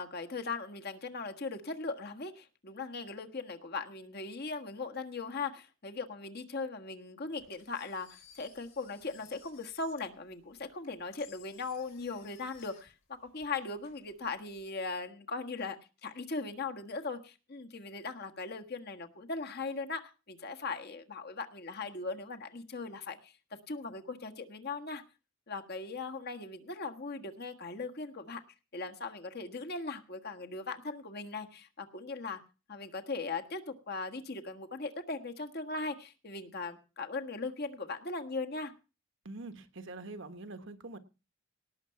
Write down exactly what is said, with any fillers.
À, cái thời gian bọn mình dành cho nhau là chưa được chất lượng lắm ấy. Đúng là nghe cái lời khuyên này của bạn mình thấy mới ngộ ra nhiều ha. Cái việc mà mình đi chơi mà mình cứ nghịch điện thoại là sẽ cái cuộc nói chuyện nó sẽ không được sâu này, và mình cũng sẽ không thể nói chuyện được với nhau nhiều thời gian được. Mà có khi hai đứa cứ nghịch điện thoại thì, à, coi như là chả đi chơi với nhau được nữa rồi. Ừm, thì mình thấy rằng là cái lời khuyên này nó cũng rất là hay luôn á. Mình sẽ phải bảo với bạn mình là hai đứa nếu mà đã đi chơi là phải tập trung vào cái cuộc trò chuyện với nhau nha. Và cái, a, hôm nay thì mình rất là vui được nghe cái lời khuyên của bạn để làm sao mình có thể giữ liên lạc với cả cái đứa bạn thân của mình này, và cũng như là, à, mình có thể, à, tiếp tục và duy trì được cái mối quan hệ tốt đẹp này trong tương lai. Thì mình cảm cảm ơn cái lời khuyên của bạn rất là nhiều nha. Ừm, thiệt sự là hy vọng những lời khuyên của mình